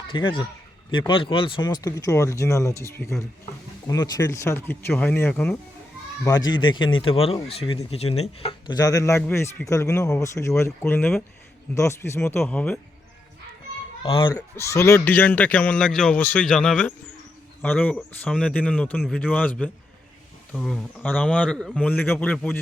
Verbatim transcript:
ঠিক আছে, paper call সমস্ত কিছু অরিজিনাল আছে স্পিকারে, কোনো ছেড়ছাড় কিচ্ছু হয়নি এখনও, বাজিয়ে দেখে নিতে পারো, অসুবিধা কিছু নেই। তো যাদের লাগবে এই স্পিকারগুলো অবশ্যই যোগাযোগ করে নেবে, দশ পিস মতো হবে। আর সোলোর ডিজাইনটা কেমন লাগছে অবশ্যই জানাবে, আরও সামনের দিনে নতুন ভিডিও আসবে। তো আর আমার মল্লিকাপুরে পুজো